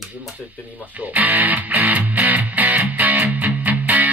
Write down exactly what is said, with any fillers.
リズムませてみましょう。